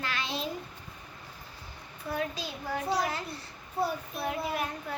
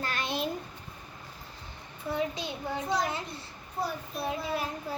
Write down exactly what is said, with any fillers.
nine, forty, forty-one, forty-one,